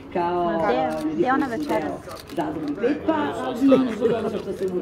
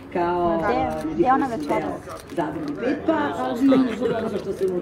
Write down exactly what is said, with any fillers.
Kao, gde je ona večeras?